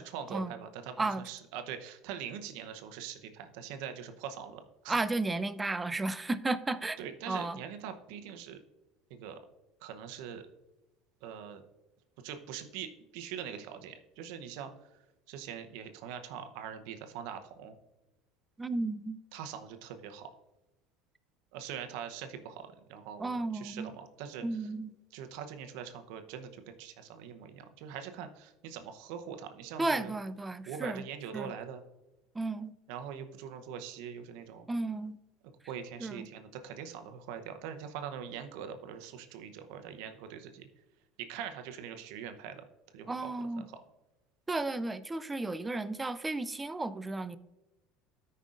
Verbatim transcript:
创作派嗯吧，但他不算啊是啊，对，他零几年的时候是实力派，他现在就是破嗓子了。啊，就年龄大了是吧？对，但是哦年龄大不一定是那个，可能是呃，不这不是必必须的那个条件，就是你像之前也同样唱 R and B 的方大同，嗯他嗓子就特别好，呃，虽然他身体不好，然后去世哦了嘛，但是嗯。就是他最近出来唱歌，真的就跟之前嗓子一模一样，就是还是看你怎么呵护他。你像那对个对对，伍佰这是烟酒都是，来的，嗯然后又不注重作息，又是那种嗯，呃过一天是一是，天的，他肯定嗓子会坏掉。但是你像方大那种严格的，或者是素食主义者，或者他严格对自己，你看着他就是那种学院派的，他就会保持的很哦，好。对对对，就是有一个人叫费玉清，我不知道你